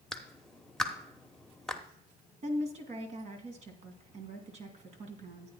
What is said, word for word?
Then Mister Gray got out his checkbook and wrote the check for twenty pounds.